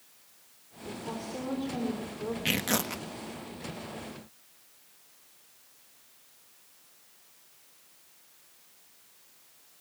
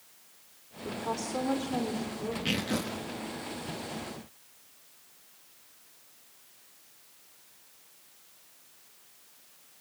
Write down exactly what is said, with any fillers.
That's so much fun to cook.